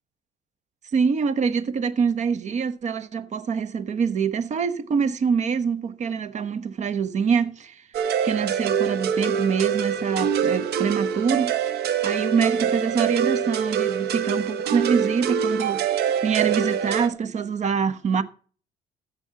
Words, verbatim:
Sim, eu acredito que daqui a uns dez dias ela já possa receber visita. É só esse comecinho mesmo, porque ela ainda está muito frágilzinha, que nasceu fora do tempo mesmo, essa é, prematuro. Aí o médico fez essa orientação de ficar um pouco na visita quando vierem visitar, as pessoas usar máscara